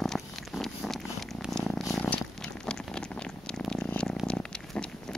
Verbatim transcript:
(no speech)